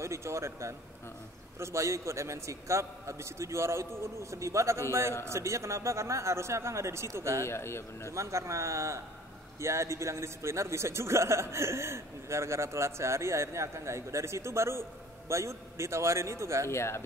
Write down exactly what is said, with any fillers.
Bayu dicoret kan. Uh-uh. Terus Bayu ikut M N C Cup, habis itu juara itu, aduh sedih banget kan, iya, Bay. Uh. Sedihnya kenapa? Karena harusnya Akang ada di situ kan. Iya, iya benar. Cuman karena ya dibilang disipliner bisa juga. Gara-gara telat sehari akhirnya Akang nggak ikut. Dari situ baru Bayu ditawarin itu kan. Iya.